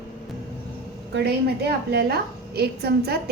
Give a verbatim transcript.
कढईमध्ये आपल्याला एक चमचा